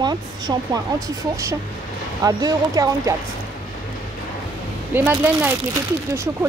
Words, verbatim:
Shampoing anti-fourche à deux euros quarante-quatre. Les madeleines avec les pépites de chocolat.